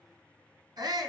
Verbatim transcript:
Hey